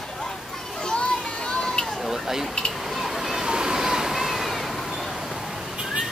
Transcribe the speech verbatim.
Ayun.